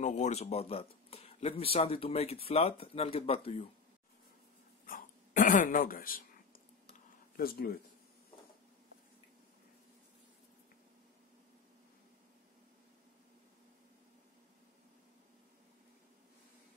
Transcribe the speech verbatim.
No worries about that. Let me sand it to make it flat and I'll get back to you. Now guys, let's glue it.